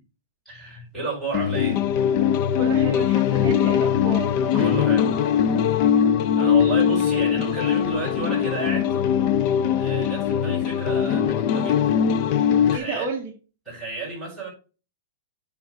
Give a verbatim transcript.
ايه الاخبار؟ عامله ايه؟ كله حلو الحمد لله، انت ايه الاخبار؟ كله حلو. انا والله بص، يعني انا بكلمك دلوقتي وانا كده قاعد. آه، جت في دماغي فكره مجنونه جدا. ايه ده؟ تخيل. قولي. تخيلي مثلا